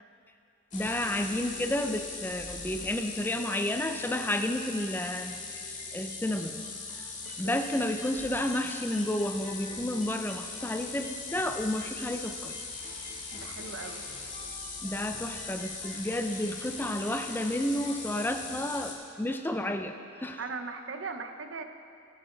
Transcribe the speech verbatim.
ده عجين كده بت... بيتعمل بطريقة معينة شبه عجينة ال- السينابون، بس ما بيكونش بقى محشي من جوه، هو بيكون من بره محطوط عليه زبدة ومرشوش عليه سكر. ده حلو قوي. ده تحفة، بس بجد القطعة الواحدة منه سعراتها مش طبيعية. انا محتاجه محتاجه